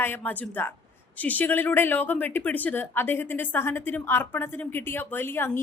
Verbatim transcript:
മജുംദാർ. ശിഷ്യകളിലൂടെ ലോകം വെട്ടിപ്പിടിച്ചത് അദ്ദേഹത്തിന്റെ സഹനത്തിനും അർപ്പണത്തിനും കിട്ടിയ വലിയ അംഗീകാരം.